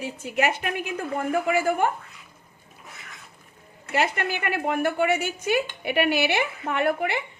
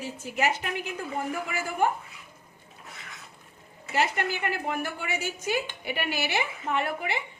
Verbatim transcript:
দিচ্ছি। গ্যাসটা আমি কিন্তু বন্ধ করে দেবো। গ্যাসটা আমি এখানে বন্ধ করে দিচ্ছি। এটা নেড়ে ভালো করে